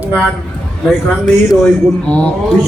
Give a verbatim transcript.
งานในครั้งนี้โดยคุณ